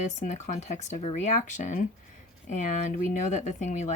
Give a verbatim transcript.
this in the context of a reaction, and we know that the thing we like